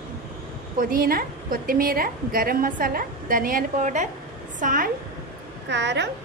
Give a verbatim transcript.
పుదీనా, కొత్తిమీర, గరం మసాలా, ధనియాల పౌడర్, సాల్ట్, కారం,